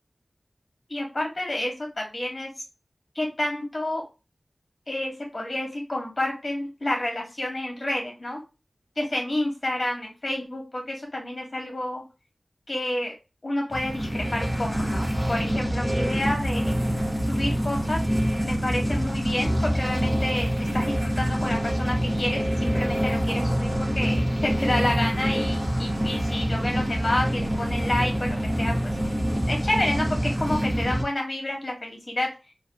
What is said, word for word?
Y aparte de eso, también es qué tanto, eh, se podría decir, comparten la relación en redes, ¿no? Ya sea en Instagram, en Facebook, porque eso también es algo que uno puede discrepar un poco, ¿no? Por ejemplo, mi idea de subir cosas me parece muy bien, porque obviamente estás disfrutando con la persona que quieres y simplemente lo quieres subir porque se te da la gana y, y, y si lo ven los demás y les ponen like o lo que sea, pues es chévere, ¿no? Porque es como que te dan buenas vibras, la felicidad.